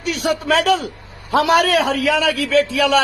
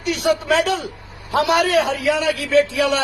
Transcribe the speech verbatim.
प्रतिशत मेडल हमारे हरियाणा की बेटियां ला